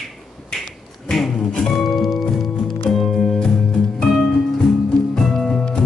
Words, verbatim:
(no speech)